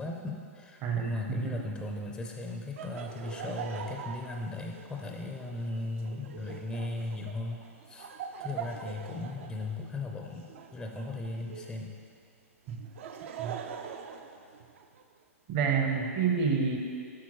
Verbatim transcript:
web. Nhưng mà kiểu như là bình thường thì mình sẽ xem các uh, ti vi show và các tiếng Anh để có thể um, luyện nghe nhiều hơn. Chứ thực ra thì cũng giờ mình cũng khá là bận, như là không có thời gian đi xem. Và khi thì